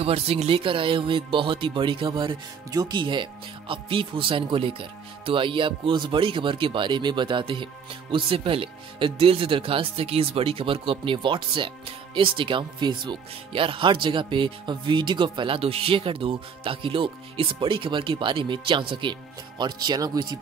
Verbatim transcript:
अकबर सिंह लेकर आए हुए एक बहुत ही बड़ी खबर जो कि है अफीफ हुसैन को लेकर। तो आइए आपको उस बड़ी खबर के बारे में बताते हैं। उससे पहले दिल से दरखास्त है कि इस बड़ी खबर को अपने व्हाट्सएप, इंस्टाग्राम, फेसबुक यार हर जगह पे वीडियो को फैला दो, शेयर कर दो ताकि लोग इस बड़ी खबर के बारे में जान सके और चैनल को इसी